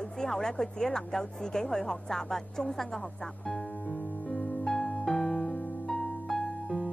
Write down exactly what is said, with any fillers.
之後咧，佢自己能夠自己去學習啊，終身嘅學習。